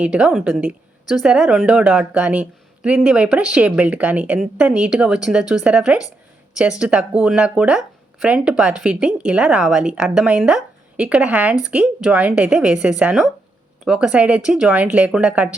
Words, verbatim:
నీట్గా ఉంటుంది. చూసారా, రెండో డాట్ కానీ క్రింది వైపున షేప్ బెల్ట్ కానీ ఎంత నీట్గా వచ్చిందో చూసారా ఫ్రెండ్స్. చెస్ట్ తక్కువ ఉన్నా కూడా ఫ్రంట్ పార్ట్ ఫిట్టింగ్ ఇలా రావాలి. అర్థమైందా? ఇక్కడ హ్యాండ్స్కి జాయింట్ అయితే వేసేసాను. ఒక సైడ్ వచ్చి జాయింట్ లేకుండా కట్